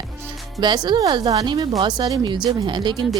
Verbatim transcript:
वैसे तो राजधानी में बहुत सारे म्यूजियम हैं, लेकिन